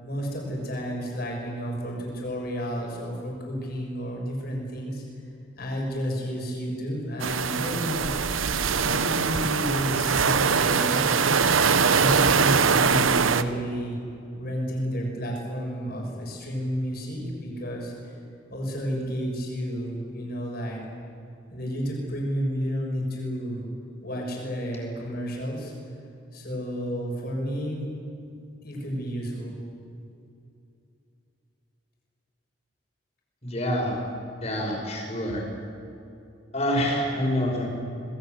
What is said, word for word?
most of the times, like you know, for tutorials or for cooking or different things, I just use YouTube. And really renting their platform of streaming music, because also it gives you, you know, like the YouTube Premium, you don't need to watch the commercials. So for me, it could be useful. Yeah, yeah, sure. Uh, I know that.